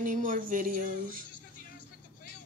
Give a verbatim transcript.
Any more videos.